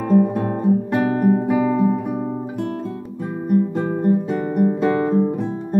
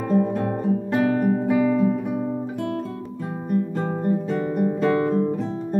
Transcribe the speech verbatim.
(no speech)